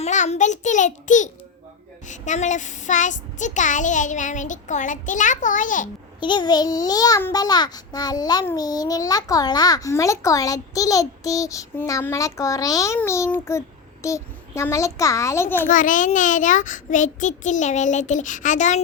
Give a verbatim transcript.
നമ്മൾ അമ്പലത്തിലെത്തി. നമ്മൾ ഫസ്റ്റ് കാല് കഴുകാൻ വേണ്ടി കുളത്തിലാ പോയേ. ഇത് വലിയ അമ്പല, നല്ല മീനുള്ള കുള. നമ്മൾ കുളത്തിലെത്തി, നമ്മളെ കുറേ മീൻ കുത്തി. നമ്മൾ കാല് കുറേ നേരം വെച്ചിട്ടില്ല വെള്ളത്തിൽ, അതുകൊണ്ട്